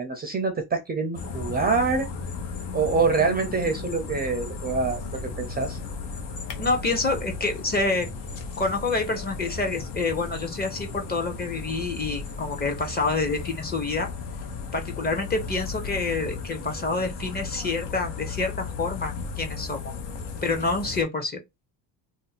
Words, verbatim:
No sé si no te estás queriendo jugar o, o realmente es eso lo que, lo que pensás. No, pienso es que se, conozco que hay personas que dicen, eh, bueno, yo soy así por todo lo que viví y como que el pasado define su vida. Particularmente pienso que, que el pasado define cierta, de cierta forma quiénes somos, pero no un cien por ciento.